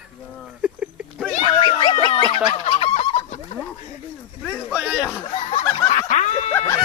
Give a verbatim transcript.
Please, Payaya!